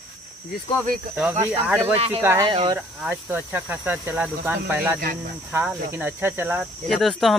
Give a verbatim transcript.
जिसको अभी तो अभी आठ बज चुका है और आज तो अच्छा खासा चला दुकान, पहला दिन था लेकिन अच्छा चला। ये दोस्तों